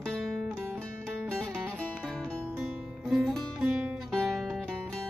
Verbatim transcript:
(no speech)